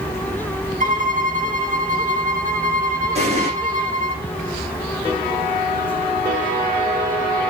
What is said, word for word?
(no speech)